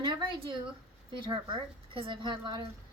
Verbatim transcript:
Whenever I do feed Herbert, because I've had a lot of